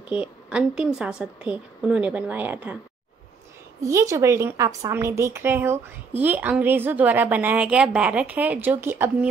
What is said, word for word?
के अंतिम शासक थे उन्होंने बनवाया था। ये जो बिल्डिंग आप सामने देख रहे हो ये अंग्रेज़ों द्वारा बनाया गया बैरक है, जो कि अब